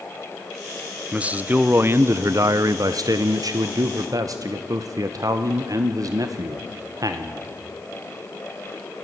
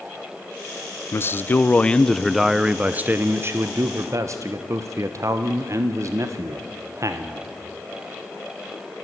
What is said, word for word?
Missus Gilroy ended her diary by stating that she would do her best to get both the Italian and his nephew hanged.